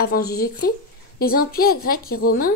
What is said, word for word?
avant Jésus-Christ, les empires grecs et romains